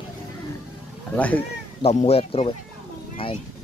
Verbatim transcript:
lấy đồng nguyệt rồi vậy